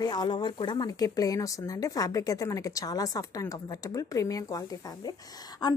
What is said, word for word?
All over కూడా మనకి plain వస్తుందండి. ఫ్యాబ్రిక్ అయితే మనకి చాలా soft and comfortable premium quality fabric. And